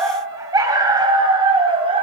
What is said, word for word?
(no speech)